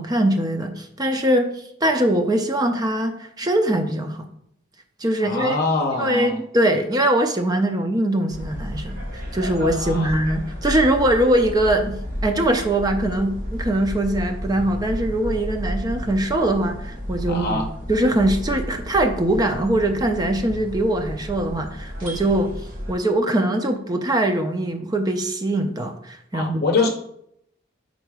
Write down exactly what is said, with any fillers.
看之类的，但是但是我会希望他身材比较好，就是因为因为啊，对，因为我喜欢那种运动型的男生，就是我喜欢，就是如果如果一个，哎这么说吧，可能可能说起来不太好，但是如果一个男生很瘦的话，我就啊，就是很就是太骨感了，或者看起来甚至比我还瘦的话，我就我就我可能就不太容易会被吸引到，然后。啊，我就是。